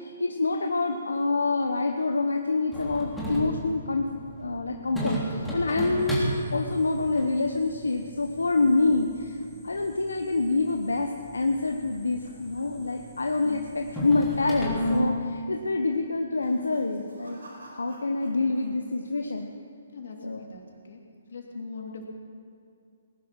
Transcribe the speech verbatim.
It's not about uh, right or wrong. I think it's about emotion, com- uh, like comfort. And I think also not only relationships. So for me, I don't think I can give a best answer to this. You know, like I only expect from my parents. So it's very difficult to answer it. Like how can I deal with this situation? Yeah, that's okay. So That's okay. So let's move on to